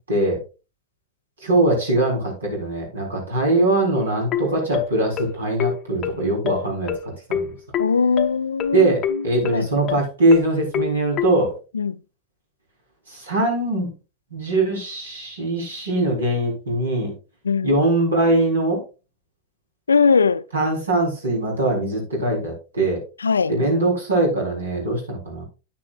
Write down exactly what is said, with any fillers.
で、今日は違うの買ったけどね、なんか台湾のなんとか茶プラスパイナップルとかよくわかんないやつ買ってきたんですさ。で、えっとね、そのパッケージの説明によると、うん、さんじゅっシーシー の原液によんばいの炭酸水または水って書いてあって、はい、で、めんどくさいからね、どうしたのかな。